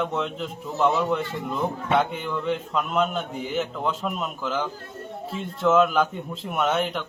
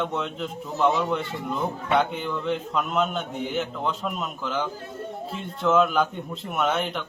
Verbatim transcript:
বয়োজ্যেষ্ঠ বাবার বয়সের লোক তাকে এভাবে সম্মান না দিয়ে একটা অসম্মান করা, কিল চর লাথি হুঁশি মারা, এটা